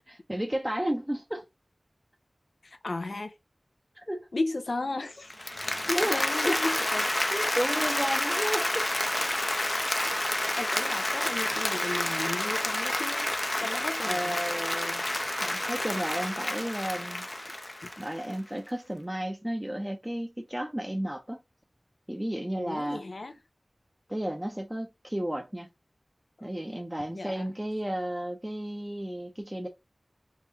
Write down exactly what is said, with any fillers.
Mày biết cái tái không? Ờ ha, biết sơ sơ. Đúng liên quan đó. Em tưởng là có bao nhiêu cái này về nhà mình mua trong đó chứ. Trong đó hết rồi. Ờ, nói chung là em phải um, gọi là em phải customize nó dựa theo cái cái job mà em nộp á. Thì ví dụ như Ủa là vậy hả? bây giờ nó sẽ có keyword nha. Ví dụ em vào em Dạ. xem cái ờ, cái cái gi đê